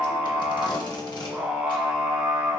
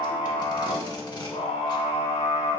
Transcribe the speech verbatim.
(no speech)